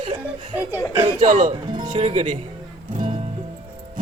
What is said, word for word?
চলো শুরু করি।